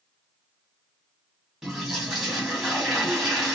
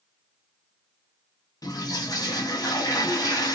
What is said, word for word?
(no speech)